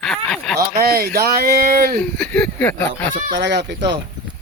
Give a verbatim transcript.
Okay, dahil oh, pasok talaga pito.